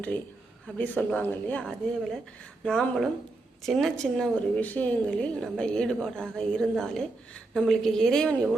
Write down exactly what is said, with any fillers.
நன்றி அப்படி சொல்லுவாங்க இல்லையா, அதே போல் நாமளும் சின்ன சின்ன ஒரு விஷயங்களில் நம்ம ஈடுபாடாக இருந்தாலே நம்மளுக்கு இறைவன் எவ்வளோ